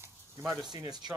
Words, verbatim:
You might have seen his chart.